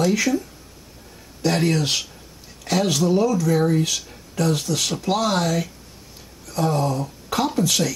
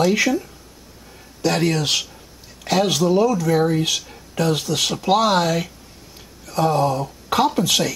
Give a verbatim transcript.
That is, as the load varies, does the supply uh, compensate